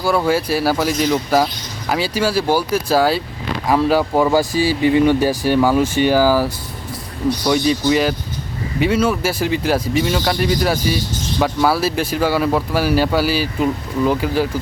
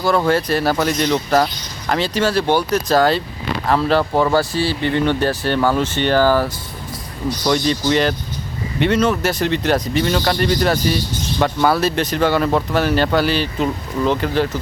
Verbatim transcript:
করা হয়েছে নেপালি যে লোকটা। আমি এতে মাঝে বলতে চাই, আমরা প্রবাসী বিভিন্ন দেশে, মালয়েশিয়া, সৌদি, কুয়েত, বিভিন্ন দেশের ভিতরে আছি, বিভিন্ন কান্ট্রির ভিতরে আছি, বাট মালদ্বীপ বেশিরভাগ অনেক বর্তমানে নেপালি একটু লোকের একটু